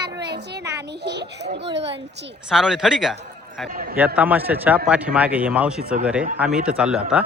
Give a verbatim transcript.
सारोळ्याची आणि ही गुळवंची. सारोळे थडी का? या तमाशाच्या पाठीमागे हे मावशीचं घर आहे. आम्ही इथं चाललोय आता.